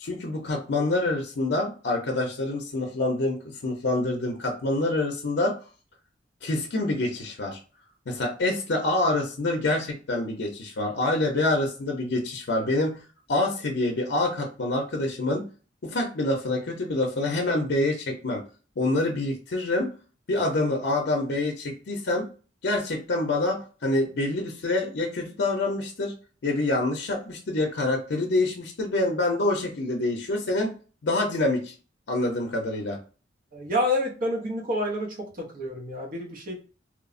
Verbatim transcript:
Çünkü bu katmanlar arasında arkadaşlarım sınıflandırdığım, sınıflandırdığım katmanlar arasında keskin bir geçiş var. Mesela S ile A arasında gerçekten bir geçiş var. A ile B arasında bir geçiş var. Benim A seviye bir A katman arkadaşımın ufak bir lafına, kötü bir lafına hemen B'ye çekmem. Onları biriktiririm. Bir adamı A'dan B'ye çektiysem gerçekten bana hani belli bir süre ya kötü davranmıştır, ya bir yanlış yapmıştır, ya karakteri değişmiştir. Ben, ben de o şekilde değişiyor. Senin daha dinamik anladığım kadarıyla. Ya evet, ben o günlük olaylara çok takılıyorum ya. Biri bir şey